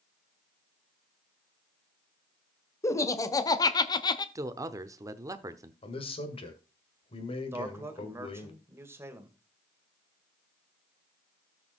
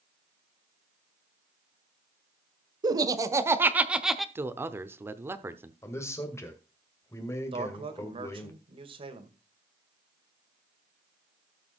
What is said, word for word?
Still others led leopards and On this subject, we may again Dark Lake quote William. emerging New Salem.